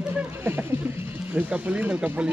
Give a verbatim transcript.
El capulín, el capulín.